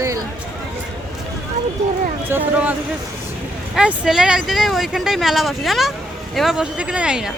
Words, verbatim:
চৈত্র মাসে ছেলের এক জায়গায় ওইখানটাই মেলা বসে জানো, এবার বসেছে কিনা জানি না।